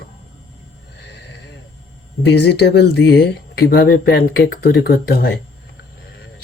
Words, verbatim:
vegetable দিয়ে কিভাবে pancake তৈরি করতে হয়